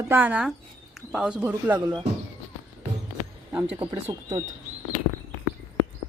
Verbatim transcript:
आता ना पाऊस भरूक लागलो, आमचे कपडे सुकतात.